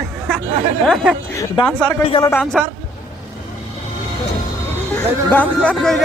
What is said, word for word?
Dancer কই গেল? Dancer dance কই